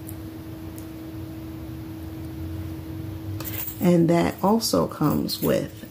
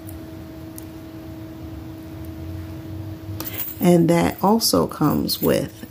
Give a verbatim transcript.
And that also comes with